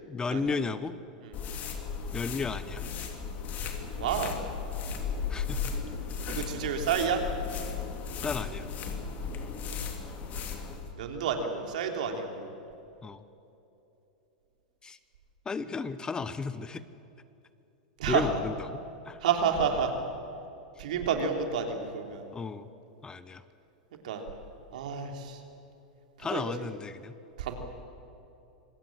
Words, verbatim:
면류냐고? 면류 아니야. 와우. 그 주제율 쌀이야? 쌀 아니야. 면도 아니고 쌀도 아니고. 어. 아니 그냥 다 나왔는데. 이걸 모른다고? 하하하하. 비빔밥 이런 것도 아니고 그러면. 어 아니야. 그러니까 아씨. 다 나왔는데 그냥. 다.